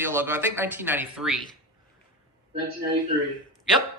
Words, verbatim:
logo. I think nineteen ninety-three. nineteen ninety-three. Yep.